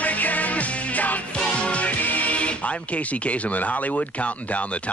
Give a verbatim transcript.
I'm Casey Kasem in Hollywood, counting down the time.